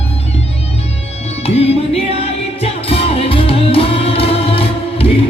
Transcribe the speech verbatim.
भीमनी आईच्या पारग